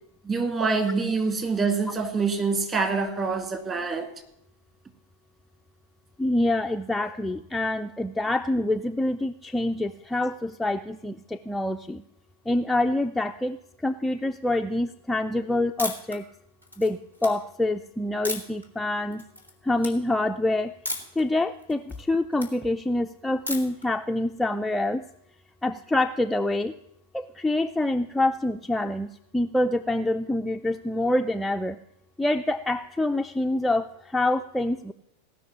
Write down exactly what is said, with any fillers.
You might be using dozens of missions scattered across the planet. Yeah, exactly. And that invisibility changes how society sees technology. In earlier decades, computers were these tangible objects, big boxes, noisy fans, humming hardware. Today, the true computation is often happening somewhere else, abstracted away. It creates an interesting challenge. People depend on computers more than ever, yet the actual machines of how things work